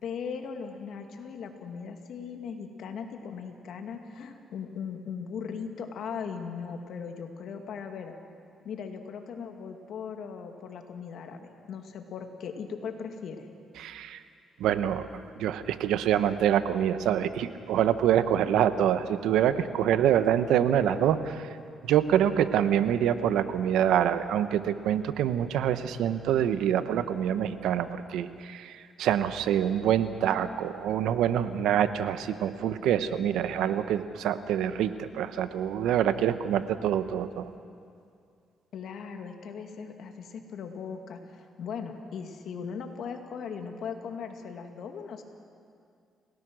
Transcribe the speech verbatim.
pero los nachos y la comida así mexicana, tipo mexicana, un, un- un burrito, ay no, pero yo creo para ver, mira, yo creo que me voy por, oh, por la comida árabe, no sé por qué. ¿Y tú cuál prefieres? Bueno, yo, es que yo soy amante de la comida, ¿sabes? Y ojalá pudiera escogerlas a todas. Si tuviera que escoger de verdad entre una de las dos, yo creo que también me iría por la comida árabe, aunque te cuento que muchas veces siento debilidad por la comida mexicana, porque, o sea, no sé, un buen taco o unos buenos nachos así con full queso, mira, es algo que, o sea, te derrite, pero, o sea, tú de verdad quieres comerte todo, todo, todo. Claro, es que a veces, a veces provoca. Bueno, y si uno no puede escoger y uno puede comerse las dos, uno